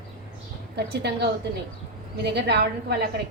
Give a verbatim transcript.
ఖచ్చితంగా అవుతున్నాయి. మీ దగ్గర రావడానికి వాళ్ళు అక్కడ